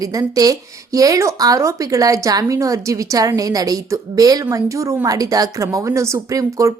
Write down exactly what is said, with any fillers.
ಸೇರಿದಂತೆ ಏಳು ಆರೋಪಿಗಳ ಜಾಮೀನು ಅರ್ಜಿ ವಿಚಾರಣೆ ನಡೆಯಿತು. ಬೇಲ್ ಮಂಜೂರು ಮಾಡಿದ ಕ್ರಮವನ್ನು ಸುಪ್ರೀಂ ಕೋರ್ಟ್